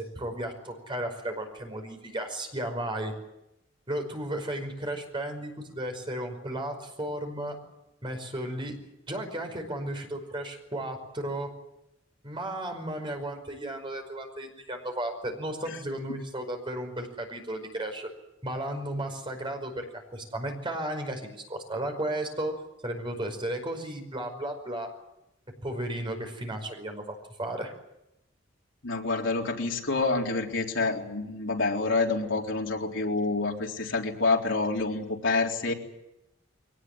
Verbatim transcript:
provi a toccare, a fare qualche modifica, sia vai. Però tu fai un Crash Bandicoot, deve essere un platform messo lì. Già che anche quando è uscito Crash quattro, mamma mia quante gli hanno detto, quante gli hanno fatte. Nonostante secondo me sia stato davvero un bel capitolo di Crash, ma l'hanno massacrato perché ha questa meccanica, si discosta da questo, sarebbe potuto essere così, bla bla bla. E poverino, che finaccia che gli hanno fatto fare. No, guarda, lo capisco anche perché, cioè, mh, vabbè, ora è da un po' che non gioco più a queste saghe qua, però le ho un po' perse